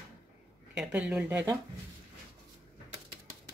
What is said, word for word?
كيعطي اللون هذا.